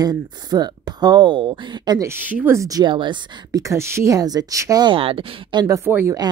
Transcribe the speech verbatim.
foot pole, and that she was jealous because she has a Chad. And before you ask,